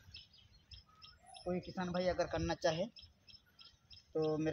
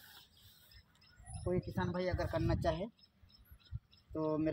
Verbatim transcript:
कोई किसान भाई अगर करना चाहे तो